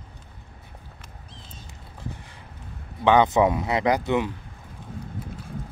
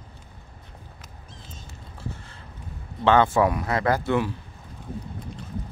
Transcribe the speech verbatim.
ba phòng hai bathroom.